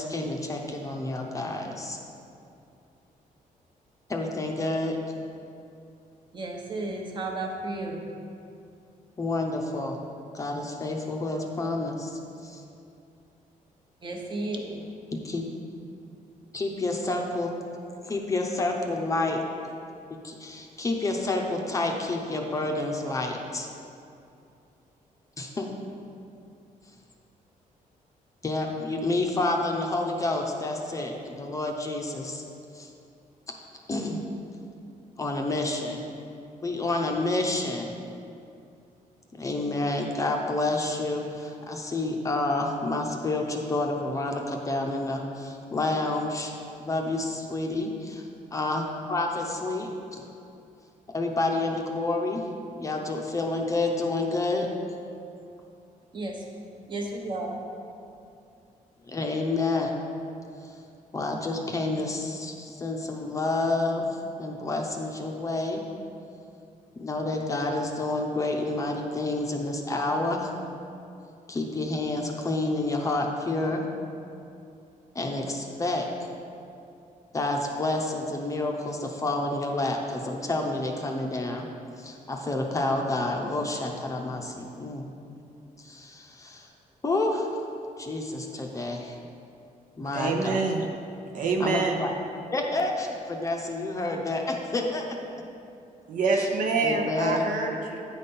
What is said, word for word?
came to check in on y'all guys. Everything good? Yes, it is. How about for you? Wonderful. God is faithful who has promised. Yes, he is. You keep, keep your circle, keep your circle light. Keep your circle tight, keep your burdens light. Yeah, you, me, Father, and the Holy Ghost, that's it. The Lord Jesus. On a mission. We on a mission. Amen. God bless you. I see uh, my spiritual daughter, Veronica, down in the lounge. Love you, sweetie. Uh, Prophet Sleep. Everybody in the glory. Y'all do, feeling good, doing good? Yes. Yes, we are. Amen. Well, I just came to send some love and blessings your way. Know that God is doing great and mighty things in this hour. Keep your hands clean and your heart pure. And expect God's blessings and miracles to fall in your lap, because I'm telling you, they're coming down. I feel the power of God. Oh, Shataramasi. Woo! Jesus today. My Amen. God. Amen. Vanessa, you heard that. Yes, ma'am. I heard.